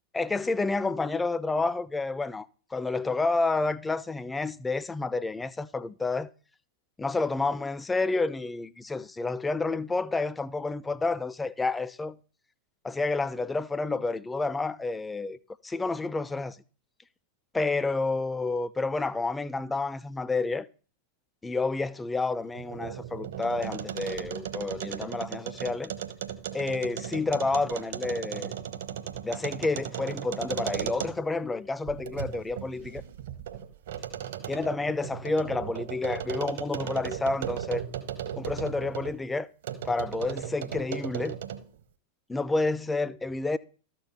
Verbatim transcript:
Es que sí tenía compañeros de trabajo que, bueno, cuando les tocaba dar clases en es, de esas materias, en esas facultades, no se lo tomaban muy en serio, ni y si, si a los estudiantes no les importa, a ellos tampoco les importaba, entonces ya eso hacía que las asignaturas fueran lo peor. Y tú además, eh, co- sí conocí profesores así, pero, pero bueno, como a mí me encantaban esas materias, y yo había estudiado también en una de esas facultades antes de orientarme a las ciencias sociales, eh, sí trataba de ponerle, de hacer que fuera importante para él. Lo otro es que, por ejemplo, en el caso particular de teoría política, tiene también el desafío de que la política vive en un mundo muy polarizado, entonces un proceso de teoría política, para poder ser creíble, no puede ser evidente